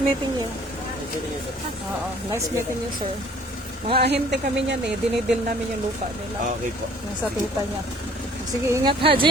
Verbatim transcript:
Meeting niyo. Oo, nice meeting niyo, sir. Mga ahente kami niyan eh, dinidil namin yung lupa nila. Okay po. Nasa tita niya. Sige, ingat ha, Jay.